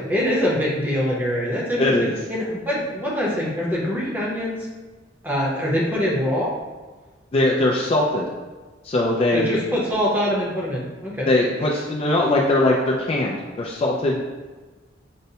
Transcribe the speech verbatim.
It is a big deal in your area. That's It is. interesting. And what one last thing, are the green onions, uh, are they put in raw? They're they're salted. So they They just put salt on them and put them in. Okay. they put no like they're like they're canned. They're salted